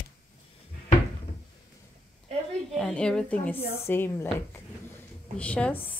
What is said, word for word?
and everything is same like Isha's.